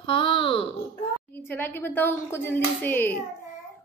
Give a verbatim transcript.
हाँ चला के बताओ उनको जल्दी से।